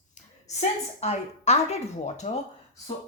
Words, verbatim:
Since I added water, so